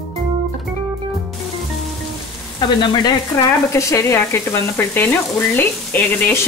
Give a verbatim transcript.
അപ്പോൾ നമ്മുടെ ക്രാബ് ഒക്കെ ശരിയാക്കിയിട്ട് വന്നപ്പോഴത്തേന് ഉള്ളി ഏകദേശം